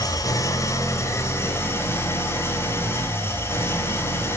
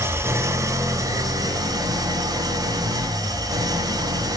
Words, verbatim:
(no speech)